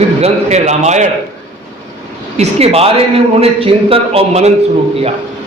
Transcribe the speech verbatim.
ग्रंथ है रामायण, इसके बारे में उन्होंने चिंतन और मनन शुरू किया।